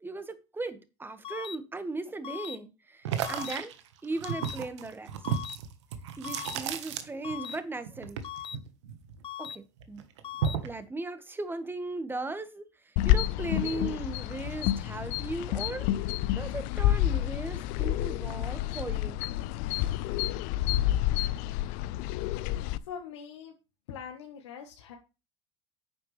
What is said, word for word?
you can say quit after I miss a day, and then even I blame the rest, which is strange but necessary. Okay, let me ask you one thing: does you know planning rest help you, or does it turn rest into work for you? For me, planning rest